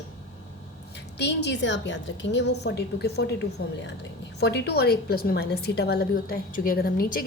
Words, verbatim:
तीन चीज़ें आप याद रखेंगे, वो फोर्टी टू के फोर्टी टू फॉर्मूले याद रहेंगे। फोर्टी टू और एक प्लस में माइनस थीटा वाला भी होता है, क्योंकि अगर हम नीचे